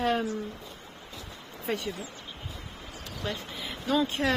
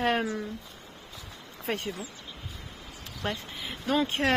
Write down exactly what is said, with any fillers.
Euh... Enfin, il fait bon. Bref. Donc, euh...